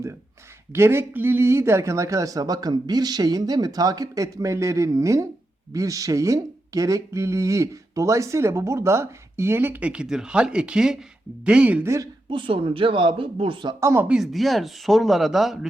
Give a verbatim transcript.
Gerekliliği derken arkadaşlar bakın bir şeyin değil mi takip etmelerinin bir şeyin gerekliliği. Dolayısıyla bu burada iyelik ekidir. Hal eki değildir. Bu sorunun cevabı Bursa. Ama biz diğer sorulara da